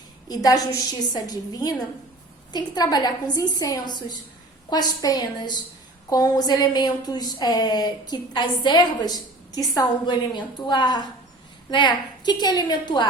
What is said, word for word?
e da justiça divina, tem que trabalhar com os incensos, com as penas, com os elementos, é, que, as ervas que são do elemento ar, né? O que, que é elemento ar?